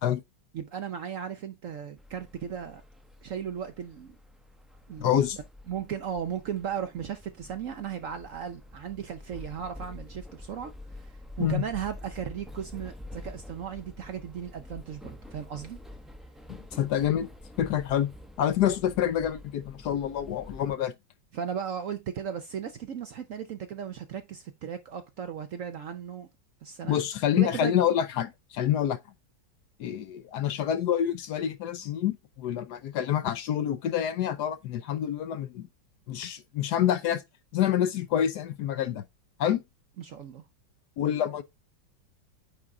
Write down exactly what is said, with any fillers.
حلو. يبقى انا معايا، عارف انت كارت كده شايله الوقت ال... عوز. ممكن اه ممكن بقى اروح مشفت في ثانيه، انا هيبقى على الاقل عندي خلفيه، هعرف اعمل شيفت بسرعه، وكمان هبقى خريج قسم ذكاء اصطناعي، دي حاجه تديني الادفانتج برضه، فاهم قصدي؟ تصدق جامد، فكرك حلو على فكره، صوت تفكيرك ده جامد جدا ما شاء الله، الله اللهم بارك. فانا بقى قلت كده، بس ناس كتير نصحتني قالت لي انت كده مش هتركز في التراك اكتر وهتبعد عنه، بس انا بص خليني خليني اقول لك حاجه خليني اقول لك حاجه إيه، انا شغال يو اي يو اكس بقالي ثلاث سنين، ولما اجي اكلمك على الشغل وكده يعني هتعرف ان الحمد لله انا من مش مش همدح نفسي، بس انا من الناس الكويسه يعني في المجال ده. حلو ما شاء الله. ولما